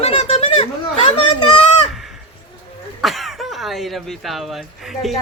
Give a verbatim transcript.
Tama na, tama na! Tama na! Ay, nabitawan.